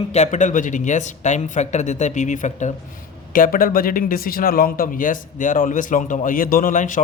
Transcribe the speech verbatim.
Capital budgeting, yes. Time factor देता है, P V factor. Capital budgeting decision are long term, yes. They are always long term. और ये दोनों line